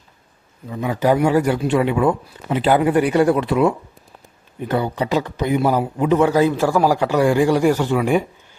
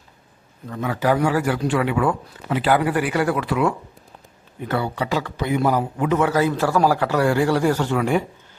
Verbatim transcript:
మన cabin work అయితే జరుగుతుంది చూడండి. ఇప్పుడు మన క్యాబిన్కి అయితే రేకులు అయితే కొడుతురు. ఇక కట్టలు ఇది మన వుడ్ వర్క్ అయిన తర్వాత మన కట్టల రేకులు అయితే వేస్తారు చూడండి.